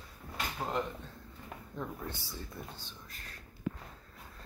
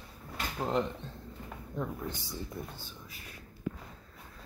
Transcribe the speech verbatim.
but everybody's sleeping, so